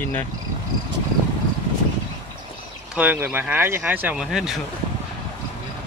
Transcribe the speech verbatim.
Nhìn này, thuê người mà hái chứ hái sao mà hết được.